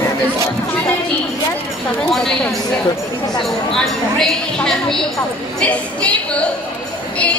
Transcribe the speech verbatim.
this opportunity to honor you, sir. So I'm really happy. This table is